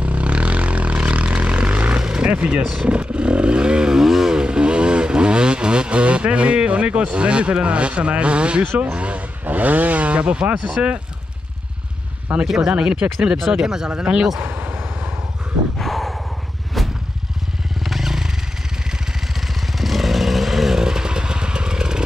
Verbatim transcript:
Έφυγες. Εν τέλει ο Νίκος δεν ήθελε να ξαναέρθει πίσω και αποφάσισε. Πάμε εκεί κοντά να γίνει πιο extreme το επεισόδιο. Κάνει λίγο.